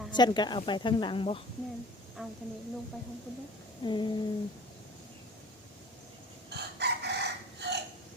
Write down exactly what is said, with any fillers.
ฉันก็เอาไปทางหลังบ่แม่นเอาทะเลลงไปทางพุ่นเด้ออืม